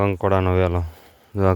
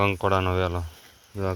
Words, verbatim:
કંકોડાનો વેલો